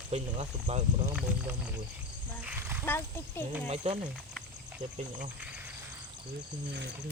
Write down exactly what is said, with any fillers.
pin nữa số bao đó mười đồng mười bao tích tích mấy tấn này sẽ pin nữa